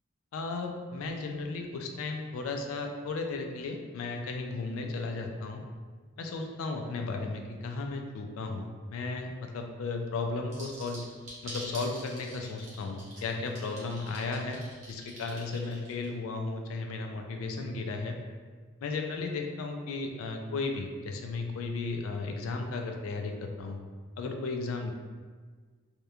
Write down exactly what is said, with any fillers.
अ, मैं जनरली उस टाइम थोड़ा-सा थोड़े देर के लिए मैं कहीं घूमने चला जाता हूँ। मैं सोचता हूँ अपने बारे में कि कहाँ मैं चूका हूँ। मैं मतलब प्रॉब्लम को सॉल्व मतलब सॉल्व करने का सोचता हूँ। क्या-क्या प्रॉब्लम आया है, जिसके कारण से मैं फेल हुआ हूँ, चाहे मेरा मोटिवेशन गिरा है। मैं जनरली देखता हूँ कि अ, कोई भी जैसे मैं कोई भी अ, एग्ज़ाम का अगर तैयारी कर रहा हूँ, अगर कोई एग्ज़ाम